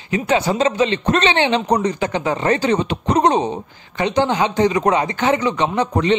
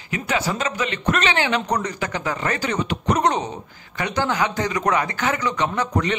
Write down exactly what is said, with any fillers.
ಇಂಥ ಸಂದರ್ಭದಲ್ಲಿ ಕುರಿಗಳನ್ನೇ ನಂಬಿಕೊಂಡು ಇರ್ತಕ್ಕಂಥ ರೈತರು ಇವತ್ತು ಕುರುಗಳು ಕಳ್ತನ ಆಗ್ತಾ ಇದ್ರು ಕೂಡ ಅಧಿಕಾರಿಗಳು ಗಮನ ಕೊಡಲಿಲ್ಲ.